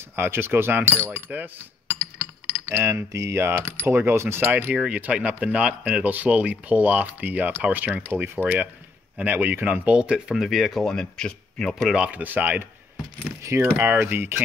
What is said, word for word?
Uh, it just goes on here like this, and the uh, puller goes inside here. You tighten up the nut, and it'll slowly pull off the uh, power steering pulley for you, and that way you can unbolt it from the vehicle and then just, you know, put it off to the side. Here are the